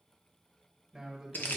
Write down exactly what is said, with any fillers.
Now that